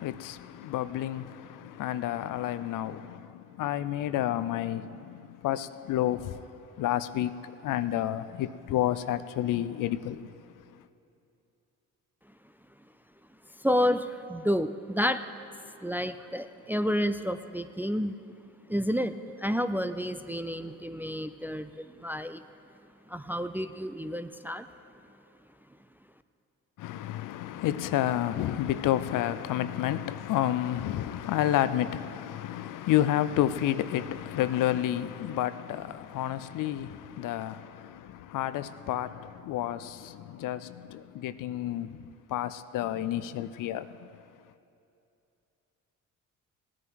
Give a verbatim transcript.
It's bubbling and uh, alive now. I made uh, my first loaf last week and uh, it was actually edible. Sourdough. That's like the Everest of baking, isn't it? I have always been intimidated by it. Uh, How did you even start? It's a bit of a commitment, um, I'll admit. You have to feed it regularly, but uh, honestly, the hardest part was just getting past the initial fear.